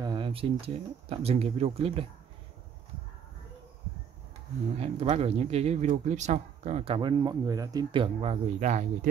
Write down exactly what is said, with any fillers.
À, em xin tạm dừng cái video clip đây. Hẹn các bác ở những cái video clip sau. Cảm ơn mọi người đã tin tưởng và gửi đài gửi